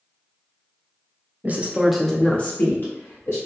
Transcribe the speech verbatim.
Missus Thornton did not speak, but